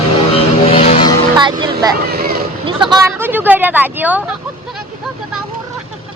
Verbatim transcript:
Takjil, Mbak. Di sekolahanku juga ada takjil.